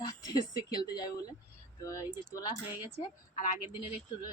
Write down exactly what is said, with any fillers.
ডাকতে এসছে খেলতে যাবে বলে। তো এই যে তোলা হয়ে গেছে, আর আগের দিনের একটু